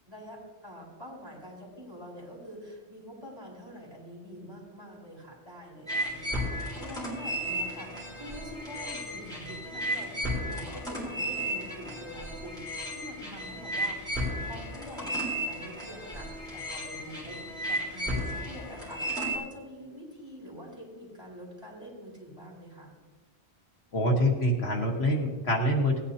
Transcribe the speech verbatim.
ระยะ อ่า เป้าหมายการช็อปปิงของเราเนี่ย ก็คือมีงบประมาณเท่าไร อันนี้ดีมาก ๆ เลยค่ะ ได้เลยค่ะ เพราะว่าเมื่อก่อนเนี้ยค่ะ ไม่รู้สึกว่า อยู่ดี ๆ ก็นั้นแบบ มันมีของเล่นมือถืออะค่ะคุณ ที่มันทำให้แบบว่า พอทุกอย่างมันเหมือนจะไม่สนุกอะ แต่พอไปดูใน TikTok ใน Reels อะค่ะ พอจะมีวิธี หรือว่าเทคนิคการลดการเล่นมือถือบ้างไหมคะ? อ๋อ เทคนิคการลดเล่น การเล่นมือ ถ